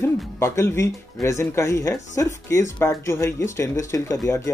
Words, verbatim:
buckle भी resin का ही है, सिर्फ केस बैक जो है ये स्टेनलेस स्टील का दिया गया